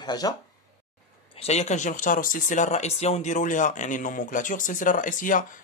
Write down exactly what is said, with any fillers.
حاجه حتى هي كنجي نختاروا السلسله الرئيسيه ونديروا ليها يعني النومونكلاتور. السلسله الرئيسيه